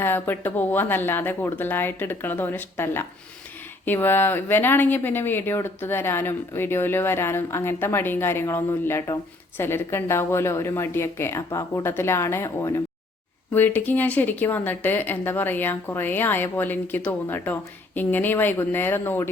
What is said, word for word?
പെട്ടു പോവുക എന്നല്ലാതെ കൂടുതലായിട്ട് എടുക്കണത് അവന് ഇഷ്ടമല്ല. ഇവ ഇവനാണെങ്കിൽ പിന്നെ വീഡിയോ എടുത്തു തരാനും വീഡിയോയിൽ വരാനും അങ്ങനത്തെ മടിയും കാര്യങ്ങളൊന്നും ഇല്ല കേട്ടോ. ചിലർക്ക് ഉണ്ടാവുമല്ലോ ഒരു മടിയൊക്കെ, അപ്പോൾ ആ കൂട്ടത്തിലാണ് ഓനും. വീട്ടിലേക്ക് ഞാൻ ശരിക്കും വന്നിട്ട് എന്താ പറയുക, കുറേ ആയ പോലെ എനിക്ക് തോന്നുക കേട്ടോ. ഇങ്ങനെ ഈ വൈകുന്നേരം ഒന്ന് ഓടി